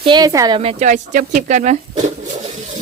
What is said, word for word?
เจ๊สาวเดี๋ยวแม่จอยจบคลิปกันมา